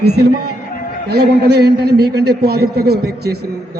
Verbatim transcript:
ఈ సినిమా ఎలా ఉంటది ఏంటని మీకంటే ఎక్కువ ఆసక్తిగా చేసిన